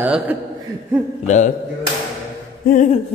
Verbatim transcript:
Được. Được.